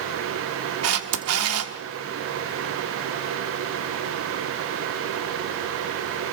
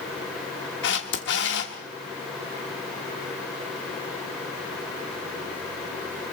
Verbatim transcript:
(no speech)